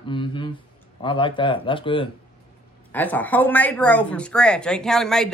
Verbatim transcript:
Mm-hmm. I like that. That's good. That's a homemade roll from scratch. Ain't Tally made